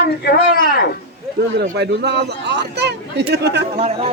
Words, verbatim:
Gimana? Tuh, udah pai dulu.